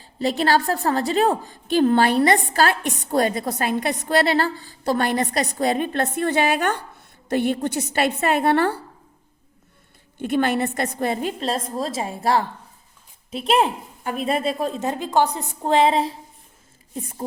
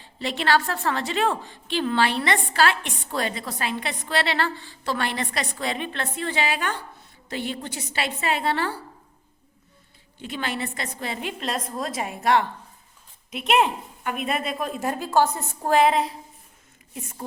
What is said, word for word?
लेकिन आप सब समझ रहे हो कि माइनस का स्क्वायर, देखो साइन का स्क्वायर है ना, तो माइनस का स्क्वायर भी प्लस ही हो जाएगा, तो ये कुछ इस टाइप से आएगा ना, क्योंकि माइनस का स्क्वायर भी प्लस हो जाएगा। ठीक है, अब इधर देखो, इधर भी कॉस स्क्वायर है, इसको